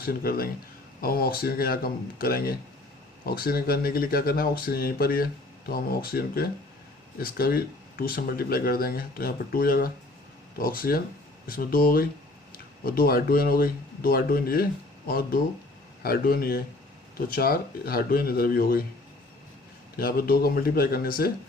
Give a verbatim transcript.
Oxygen कर देंगे। अब हम ऑक्सीजन का यहाँ कम करेंगे। ऑक्सीजन करने के लिए क्या करना है, ऑक्सीजन यहीं पर ही है, तो हम ऑक्सीजन पे इसका भी टू से मल्टीप्लाई कर देंगे, तो यहाँ पर टू जगह, तो ऑक्सीजन इसमें दो हो गई और दो हाइड्रोजन हो गई, दो हाइड्रोजन ये और दो हाइड्रोजन ये, तो चार हाइड्रोजन इधर भी हो गई। तो यहाँ पर दो का मल्टीप्लाई करने से